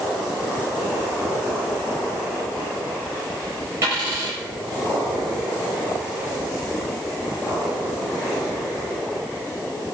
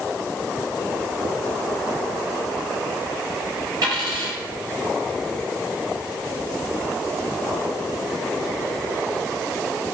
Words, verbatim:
(no speech)